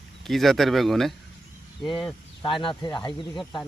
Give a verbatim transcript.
কি জাতের বেগুন? এ চায়না থেকে হাইব্রিড